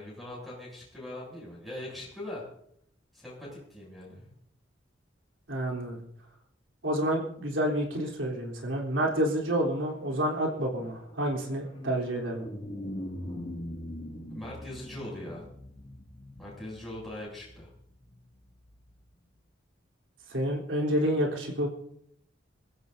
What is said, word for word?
Gökhan Alkan yakışıklı bir adam değil mi? Ya yakışıklı da sempatik diyeyim yani. Anladım. O zaman güzel bir ikili söyleyeyim sana. Mert Yazıcıoğlu mu, Ozan Akbaba mı? Hangisini tercih ederim? Mert Yazıcıoğlu ya. Mert Yazıcıoğlu daha yakışıklı. Senin önceliğin yakışıklı